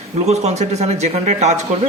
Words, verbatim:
glucose কনসেন্ট্রেশনে যেখানটা touch করবে